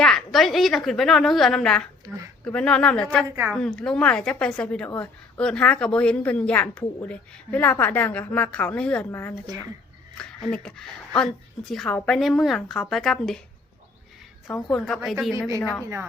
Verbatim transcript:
จ้ะตอนนี้น่ะขึ้นไปนอนทั้งเหือน้ำดาขึ้นไปนอนน้ำแล้วจักลงมาแล้วจักไปใส่พี่น้องเอ้ยเอิญหากับโบเห็นเป็นหยานผูเด้เวลาพระดังกับมาเขาในเหือนมานะพี่น้องอันนี้ก็อ่อนสีเขาไปในเมืองเขาไปกับดิสองคนกับไอดีมนะพี่น้อง